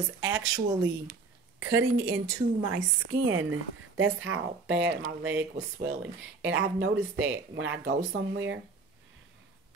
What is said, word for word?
was actually cutting into my skin. That's how bad my leg was swelling. And I've noticed that when I go somewhere